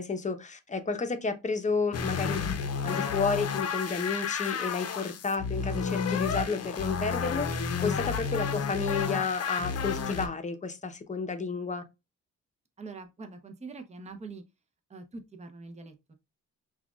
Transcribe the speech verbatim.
Nel senso, è qualcosa che hai appreso magari al di fuori, quindi con gli amici e l'hai portato in casa e cerchi di usarlo per non perderlo, o è stata proprio la tua famiglia a coltivare questa seconda lingua? Allora, guarda, considera che a Napoli, uhm, tutti parlano il dialetto.